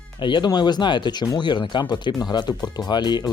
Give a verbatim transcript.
Я думаю, ви знаєте, чому гірникам потрібно грати в Португалії